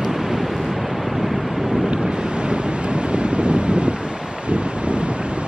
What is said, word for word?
(no speech)